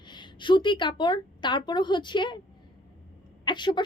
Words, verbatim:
সুতি কাপড়, তারপরে হচ্ছে একশো